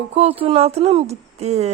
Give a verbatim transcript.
Koltuğun altına mı gitti?